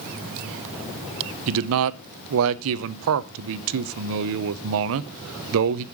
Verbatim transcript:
He did not lack even Park to be too familiar with Mona, though he